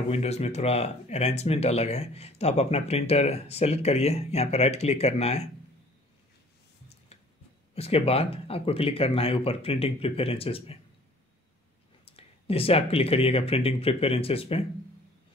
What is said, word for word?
Windows में थोड़ा arrangement अलग है। तो आप अपना प्रिंटर सेलेक्ट करिए, यहाँ पर राइट क्लिक करना है, उसके बाद आपको क्लिक करना है ऊपर प्रिंटिंग प्रेफरेंसेस पे। जैसे आप क्लिक करिएगा प्रिंटिंग प्रेफरेंसेस पे